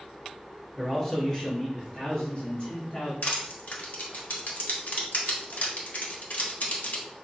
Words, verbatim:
For also you shall meet with thousands and ten thousands.